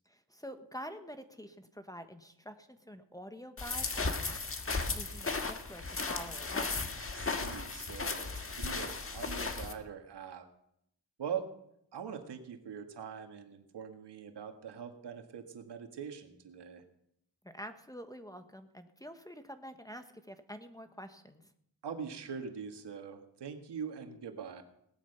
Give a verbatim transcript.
So, guided meditations provide instruction through an audio guide, making it simpler to follow along. So, either audio guide or app. Well, I want to thank you for your time and informing me about the health benefits of meditation today. You're absolutely welcome, and feel free to come back and ask if you have any more questions. I'll be sure to do so. Thank you and goodbye.